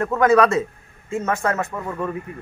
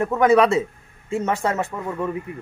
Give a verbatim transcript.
কুরবানি বাদে তিন মাস চার মাস পর পর গরু বিক্রি